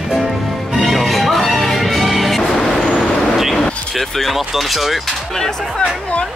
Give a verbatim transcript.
Okej, flyger i mattan, nu kör vi. Men jag är så för imorgon.